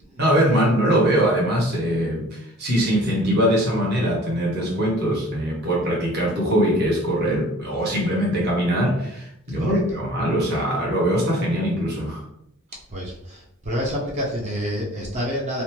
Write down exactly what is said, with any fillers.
No, a ver, mal no lo veo. Además, eh, si se incentiva de esa manera a tener descuentos eh, por practicar tu hobby, que es correr, o simplemente caminar, yo no lo veo mal. O sea, lo veo hasta genial incluso. Pues prueba esa aplicación. Eh, está bien, nada.